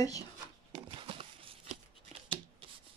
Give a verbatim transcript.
Ich